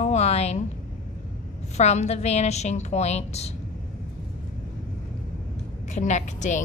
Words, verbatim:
a line from the vanishing point connecting